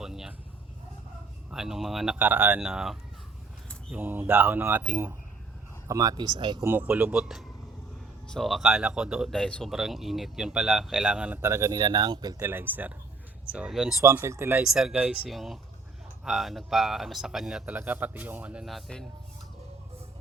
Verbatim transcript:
niya. Anong mga nakaraan na uh, yung dahon ng ating kamatis ay kumukulubot. So akala ko do, dahil sobrang init, yun pala kailangan na talaga nila ng fertilizer. So yun, swamp fertilizer guys, yung uh, nagpa ano sa kanila talaga, pati yung ano natin,